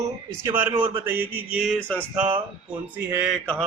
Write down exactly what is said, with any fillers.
तो इसके बारे में और बताइए कि ये संस्था कौन सी है, कहाँ